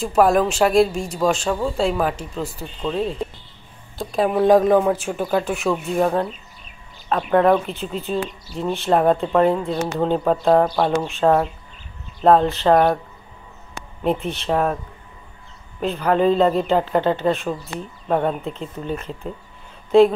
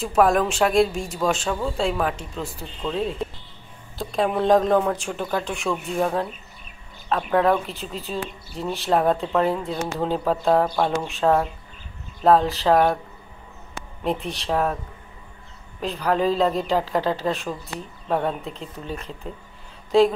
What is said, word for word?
একটু পালং শাকের বীজ বসাবো, তাই মাটি প্রস্তুত করে রেখে। তো কেমন লাগলো আমার ছোটোখাটো সবজি বাগান? আপনারাও কিছু কিছু জিনিস লাগাতে পারেন, যেরকম ধনে পাতা, পালং শাক, লাল শাক, মেথি শাক। বেশ ভালোই লাগে টাটকা টাটকা সবজি বাগান থেকে তুলে খেতে। তো